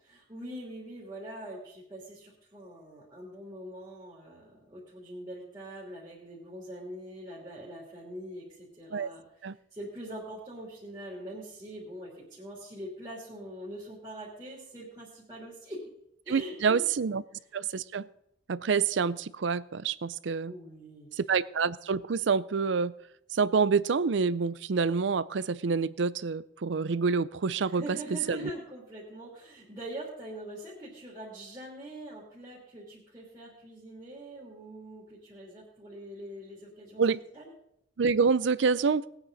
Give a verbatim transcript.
Oui, oui, oui, voilà et puis passer surtout un un bon moment, heu, autour d'une belle table avec des bons amis, la ba la famille et Ouais, cetera. c'est ça. C'est le plus important au final, même si bon, effectivement, si les plats sont ne sont pas ratés, c'est le principal aussi. Oui, c'est bien aussi, non, c'est sûr, c'est sûr. Après, s'il y a un petit couac, bah, je pense que Oui, c'est pas c'est grave. Sur le coup, c'est un peu, heu, c'est un peu embêtant, mais bon, finalement, après, ça fait une anecdote, heu, pour, heu, rigoler au prochain repas spécial, donc complètement. D'ailleurs, tu as une recette que tu rates jamais, un plat que tu préfères cuisiner ou que tu réserves pour les les les occasions pour les spéciales? pour les grandes occasions